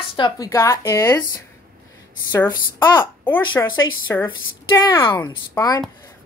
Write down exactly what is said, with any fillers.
Next up we got is Surf's Up, or should I say Surf's Down spine.